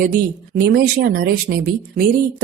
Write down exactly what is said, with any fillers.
यदि निमेश या नरेश ने भी मेरी